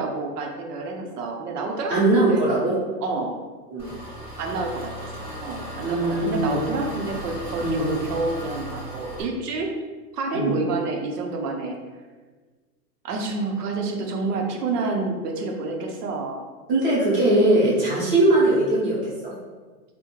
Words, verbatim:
라고 많이 생각을 했었어. 근데 나오고 안 나올 떨어졌는데 거라고? 어. 음. 안 나올 것 같았어. 어. 안 나올 것 같은데 나오더라. 음. 근데 거의 거의 뭐 겨우 뭐 일주일? 팔 일? 뭐 음. 이만에 이 정도 만에 아주 그 아저씨도 정말 피곤한 며칠을 보냈겠어. 근데 그게 자신만의 의견이었겠어?